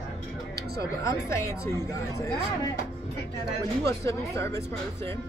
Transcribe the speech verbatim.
So what I'm saying to you guys is, when you a civil service person,